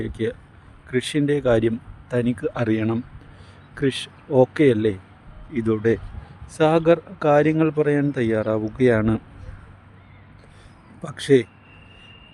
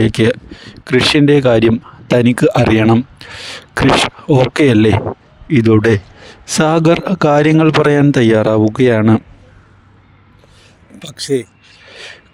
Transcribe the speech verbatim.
ലേക്ക് കൃഷിൻ്റെ കാര്യം തനിക്ക് അറിയണം. കൃഷ് ഓക്കെ അല്ലേ? ഇതോടെ സാഗർ കാര്യങ്ങൾ പറയാൻ തയ്യാറാവുകയാണ്. പക്ഷേ